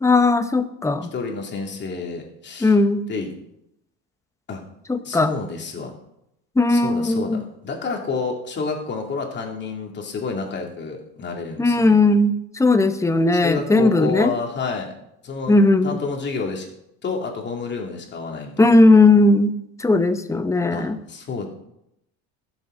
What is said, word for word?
ああ、そっか。一人の先生うん。で、あ、そっか。そうですわ。うーそうだそうだ。ん。だからこう、小学校の頃は担任とすごい仲良くなれるんでうすよね。ん。そうですよね。中学、全高部ね。校は、はい、その担うん。当の授業でしと、あとホームルームでしか会わないみたういな。ん。そうですよあ、ね。そう。